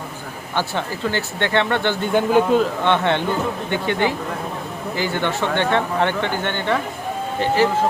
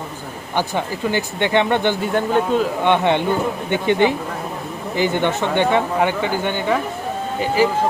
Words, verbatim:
আচ্ছা, একটু নেক্সট দেখে আমরা জাস্ট ডিজাইনগুলো একটু হ্যাঁ দেখিয়ে দিই। এই যে দর্শক দেখেন আরেকটা ডিজাইন, এটা